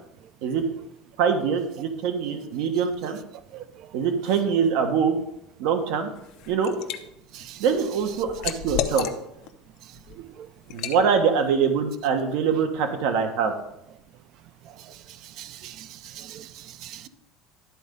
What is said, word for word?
Is it five years? Is it ten years? Medium term? Is it ten years above? Long term? You know, then you also ask yourself, what are the available available capital I have?